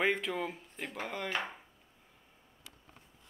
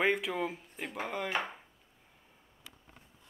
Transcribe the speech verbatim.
Wave to him. Say bye.